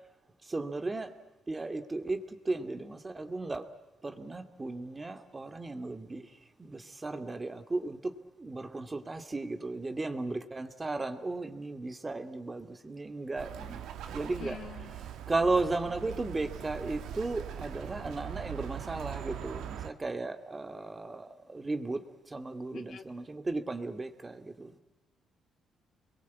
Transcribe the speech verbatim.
sebenarnya ya itu itu tuh yang jadi masalah. Aku nggak pernah punya orang yang lebih besar dari aku untuk berkonsultasi gitu. Jadi yang memberikan saran, oh ini bisa, ini bagus, ini enggak. Jadi enggak. Kalau zaman aku itu B K itu adalah anak-anak yang bermasalah gitu. Misalnya kayak uh, ribut sama guru dan segala macam, itu dipanggil B K gitu.